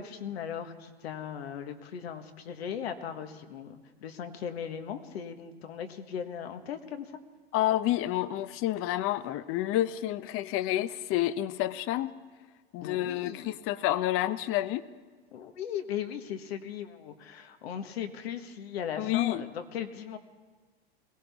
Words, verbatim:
film alors qui t'a euh, le plus inspiré, à part aussi bon, le cinquième élément, c'est t'en as qui te viennent en tête comme ça? Oh oui, mon, mon film vraiment, euh, le film préféré, c'est Inception de Oui, Christopher Nolan. Tu l'as vu? oui, mais oui, c'est celui où on ne sait plus si à la fin, Oui, dans quelle dimension